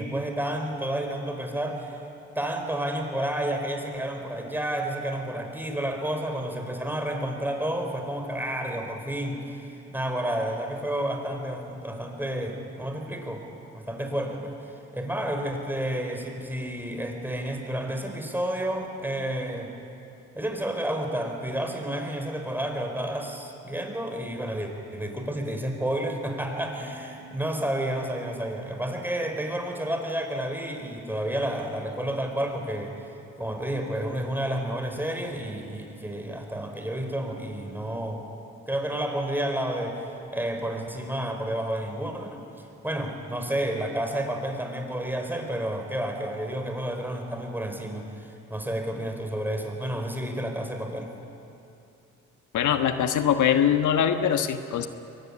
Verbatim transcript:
después de tanto dar y tanto pesar, tantos años por allá, que ellas se quedaron por allá, ellos se quedaron por aquí, toda la cosa, cuando se empezaron a reencontrar todos, fue como que larga, por fin. Nada, bueno, la verdad que fue bastante, bastante, ¿cómo te explico? Bastante fuerte, pues. Es más, este, si, si este, en ese, durante ese episodio, eh, ese episodio te va a gustar, cuidado si no es en esa temporada que lo estás viendo, y bueno, disculpa si te hice spoiler. No sabía, no sabía, no sabía. Lo que pasa es que tengo mucho rato ya que la vi y todavía la, la recuerdo tal cual porque, como te dije, pues es una de las mejores series y, y que hasta donde yo he visto y no, creo que no la pondría al lado de, eh, por encima, por debajo de ninguna. Bueno, no sé, La Casa de Papel también podría ser, pero qué va, que va. Yo digo que Juego de Tronos está muy por encima. No sé qué opinas tú sobre eso. Bueno, no sé si viste La Casa de Papel. Bueno, La Casa de Papel no la vi, pero sí.